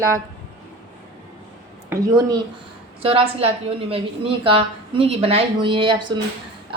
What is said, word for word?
लाख योनि चौरासी लाख योनि में भी इन्हीं का इन्हीं की बनाई हुई है। आप सुन